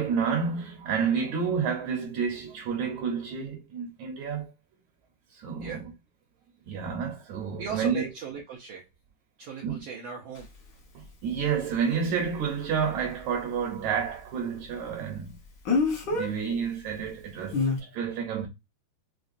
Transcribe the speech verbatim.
naan, and we do have this dish chole kulche in India. Yeah. So yeah, We so also when make you chole kulche. Chole kulche in our home. yes, when you said kulcha, I thought about that kulcha, and the way you said it, it was No. it feels like a